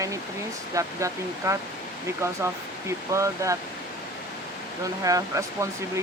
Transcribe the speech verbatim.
Many trees that getting cut because of people that don't have responsibility.